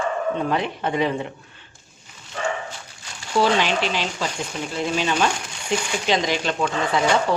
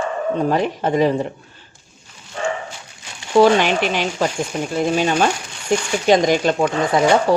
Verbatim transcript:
இந்த மாதிரி அதில் வந்துடும். ஃபோர் நைன்ட்டி நைன் பர்ச்சேஸ் பண்ணிக்கலாம். இதுவுமே நம்ம சிக்ஸ் ஃபிஃப்டி அந்த ரேட்டில் போட்டிருந்த சாரி தான்.